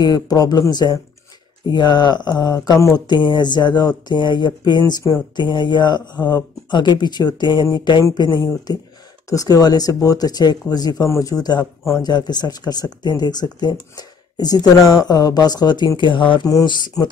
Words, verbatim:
Problems हैं या आ, कम होते हैं, ज़्यादा होते हैं, या पेन्स में होते हैं, या आ, आगे पीछे होते हैं, यानी टाइम पे नहीं होते, तो उसके हवाले से बहुत अच्छा एक वजीफ़ा मौजूद है। आप वहाँ जाके सर्च कर सकते हैं, देख सकते हैं। इसी तरह बाज़ ख़वातीन के हार्मोन्स